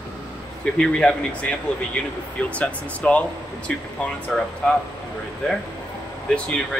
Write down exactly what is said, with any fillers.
So here we have an example of a unit with FieldSense installed. The two components are up top and right there. This unit right